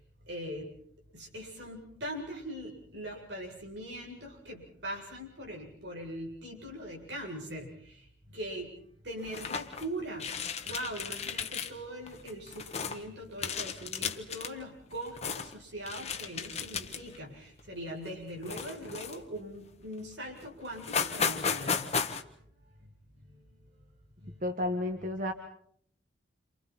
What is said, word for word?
Eh, son tantos los padecimientos que pasan por el, por el título de cáncer, que tener la cura, wow, imagínate todo el, el sufrimiento, todo el padecimiento, todos los costos asociados que eso significa. Sería desde luego, desde luego un, un salto cuántico. Totalmente, o sea,